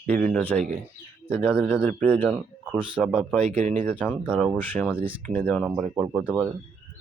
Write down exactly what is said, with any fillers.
বিভিন্ন জায়গায়। তো যাদের যাদের প্রয়োজন খুচরা বা পাইকারি নিতে চান তারা অবশ্যই আমাদের স্ক্রিনে দেওয়া নাম্বারে কল করতে পারেন।